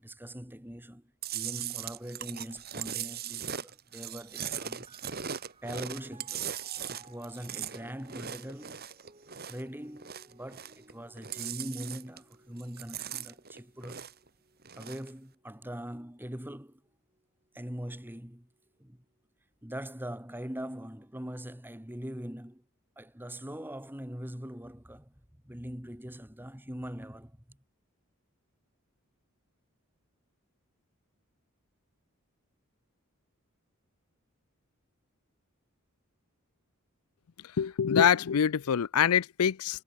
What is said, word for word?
discussing technician, even collaborating in spontaneous disorder. There were the palpable shift. It wasn't a grand political rating, but it was a genuine moment of human connection that chipped away at the edible anonymously. That's the kind of uh, diplomacy I believe in. I- The slow, often invisible work uh, building bridges at the human level. That's beautiful, and it speaks